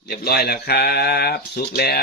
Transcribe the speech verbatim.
เรียบร้อยแล้วครับสุกแล้ว